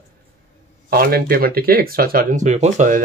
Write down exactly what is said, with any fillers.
Online பேமெண்ட்டுக்கே extra சார்ஜ்னு சொல்லியிருக்கோம். So